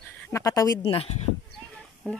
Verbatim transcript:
nakatawid na. Wala.